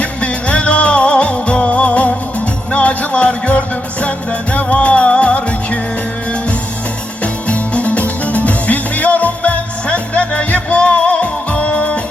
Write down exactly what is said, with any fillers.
Şimdi el oldum, ne acılar gördüm, sende ne var ki? Bilmiyorum ben sende neyi buldum.